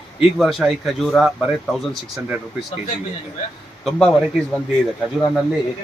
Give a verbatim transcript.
ಈಗ ವರ್ಷ ಈ ಖಜೂರ ಬರೀ thousand six hundred rupees K G ಇದೆ. ತುಂಬ ವೆರೈಟೀಸ್ ಬಂದಿದೆ ಖಜೂರನಲ್ಲಿ.